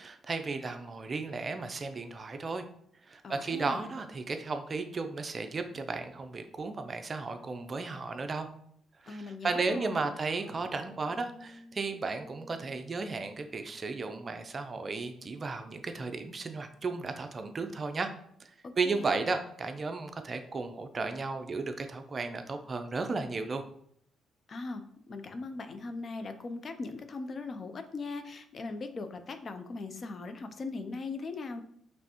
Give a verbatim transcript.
thay vì là ngồi riêng lẻ mà xem điện thoại thôi. Và khi đó OK. đó thì cái không khí chung nó sẽ giúp cho bạn không bị cuốn vào mạng xã hội cùng với họ nữa đâu. Ờ, mình Và nhớ nếu như rồi. mà thấy khó tránh quá đó, thì bạn cũng có thể giới hạn cái việc sử dụng mạng xã hội chỉ vào những cái thời điểm sinh hoạt chung đã thỏa thuận trước thôi nhé. Vì như OK. vậy đó, cả nhóm có thể cùng hỗ trợ nhau giữ được cái thói quen nó tốt hơn rất là nhiều luôn. À, mình cảm ơn bạn hôm nay đã cung cấp những cái thông tin rất là hữu ích nha, để mình biết được là tác động của mạng xã hội đến học sinh hiện nay như thế nào.